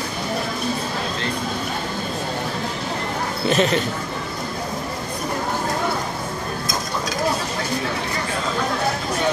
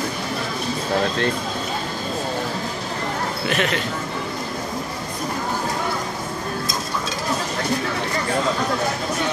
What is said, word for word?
Mati.